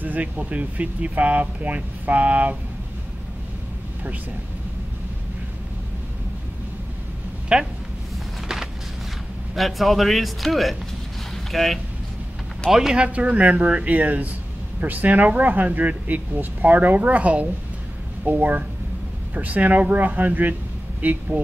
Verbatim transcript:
is equal to fifty-five point five percent. Okay? That's all there is to it. Okay? All you have to remember is percent over one hundred equals part over a whole, or percent over one hundred equals